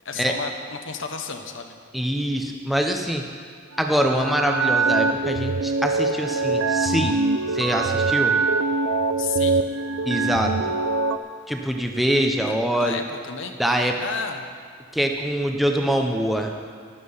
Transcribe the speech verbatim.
É só é... Uma, uma constatação, sabe? Isso, mas assim, agora uma maravilhosa época que a gente assistiu assim, sim, você assistiu? Sim. Exato. Tipo de Veja, olha, da época, também? Da época ah. que é com o Jason Momoa.